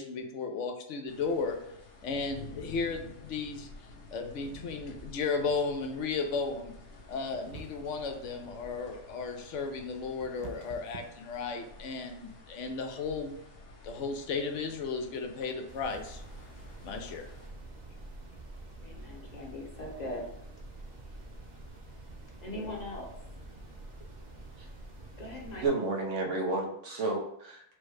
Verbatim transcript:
before it walks through the door. And here these, uh, between Jeroboam and Rehoboam, uh, neither one of them are, are serving the Lord or are acting right. And and the whole the whole state of Israel is going to pay the price. My share. Amen, Candy. So good. Anyone else? Go ahead, Mike. Good morning, everyone. So